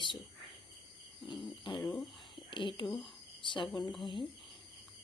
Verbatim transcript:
আৰু এইটো চাবোন ঘঁহি